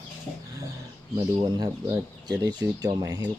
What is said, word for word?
มาดูกันครับว่าจะได้ซื้อจอใหม่ให้ลูก